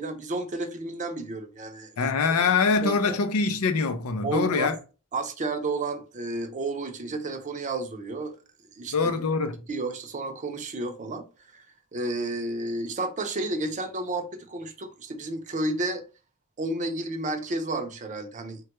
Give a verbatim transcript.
Ya Bizon telefilminden biliyorum yani. Ha, ha, ha, evet orada çok iyi işleniyor o konu. Doğru Orada ya. askerde olan e, oğlu için işte telefonu yazdırıyor. İşte Doğru doğru. çıkıyor işte sonra konuşuyor falan. E, işte hatta şeyle geçen de o muhabbeti konuştuk. İşte bizim köyde onunla ilgili bir merkez varmış herhalde. Hani